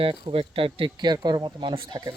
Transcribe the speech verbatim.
খুব একটা take care করার মতো মানুষ থাকে না।